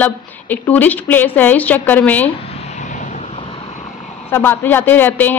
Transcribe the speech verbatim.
मतलब एक tourist place है, इस चक्कर में सब आते जाते रहते हैं।